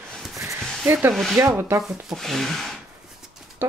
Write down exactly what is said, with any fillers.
Это вот я вот так вот пакую.